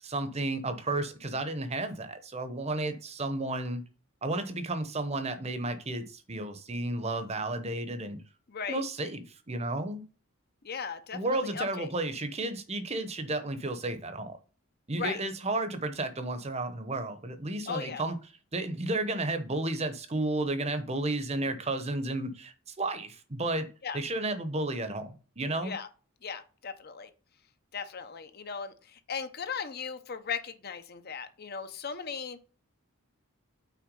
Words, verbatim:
something, a person, because I didn't have that. So I wanted someone, I wanted to become someone that made my kids feel seen, loved, validated, and you know, Right. safe. You know, Yeah, the world's a definitely. terrible Okay. place. Your kids, your kids should definitely feel safe at home. You, it- Right. it's hard to protect them once they're out in the world, but at least when Oh, they yeah. come, they, they're gonna have bullies at school. They're gonna have bullies in their cousins, and it's life. But Yeah. they shouldn't have a bully at home. You know? Yeah. Yeah, definitely. Definitely. You know, and, and good on you for recognizing that. You know, so many